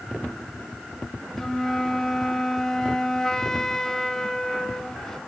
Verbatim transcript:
(no speech)